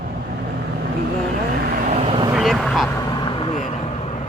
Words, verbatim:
이거는 플립팝.